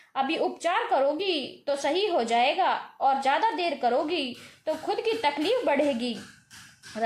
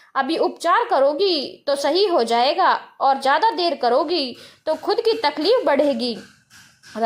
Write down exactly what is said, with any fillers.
अभी उपचार करोगी तो सही हो जाएगा और ज़्यादा देर करोगी तो खुद की तकलीफ बढ़ेगी।